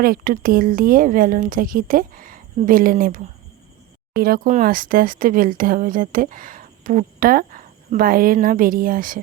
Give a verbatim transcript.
একটু তেল দিয়ে বেলুন চাকিতে বেলে নেব। এরকম আস্তে আস্তে বেলতে হবে যাতে পুরটা বাইরে না বেরিয়ে আসে।